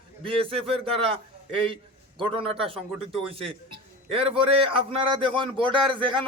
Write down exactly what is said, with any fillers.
BSF এর দ্বারা এই ঘটনাটা সংঘটিত হয়েছে। এরপরে আপনারা দেখুন বর্ডার যেখানে